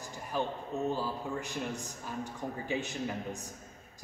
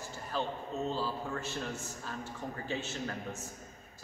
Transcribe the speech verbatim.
to help all our parishioners and congregation members